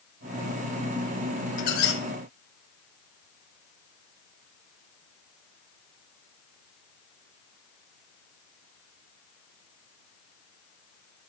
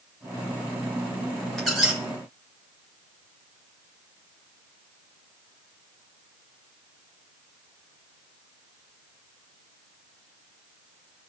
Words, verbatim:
(no speech)